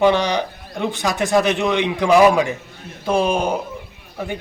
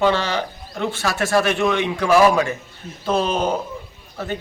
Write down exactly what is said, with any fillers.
પણ રૂપ સાથે સાથે જો ઇન્કમ આવવા મળે તો